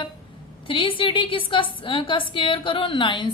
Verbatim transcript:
three C D किसका का square करो, नाइन